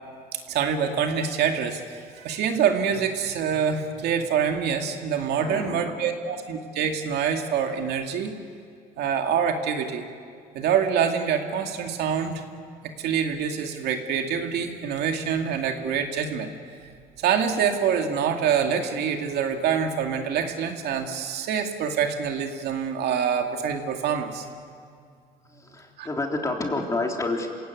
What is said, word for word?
surrounded by continuous chatters. Machines or music uh, played for M E S. The modern workplace often takes noise for energy uh, or activity, without realizing that constant sound actually reduces re- creativity, innovation, and accurate judgment. Silence, therefore, is not a luxury; it is a requirement for mental excellence and safe professionalism, uh, professional performance. So when the topic of noise pollution